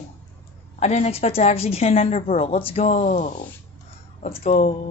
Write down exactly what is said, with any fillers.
I didn't expect to actually get an Ender Pearl. Let's go. Let's go.